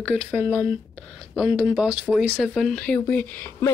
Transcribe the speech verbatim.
Good friend, Lon London Boss forty-seven, who we met